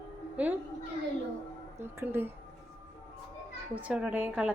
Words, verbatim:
നോക്കണ്ട് പൂച്ച അവിടെ കള്ള